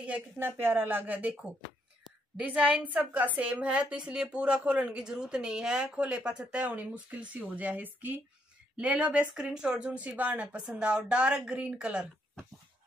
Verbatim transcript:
ये कितना प्यारा लगा है। देखो डिजाइन सबका सेम है तो इसलिए पूरा खोलने की जरूरत नहीं है, खोले पाछे तय होनी मुश्किल सी हो जाए इसकी। ले लो बे स्क्रीनशॉट, जो सी बाण पसंद आओ। Dark green colour,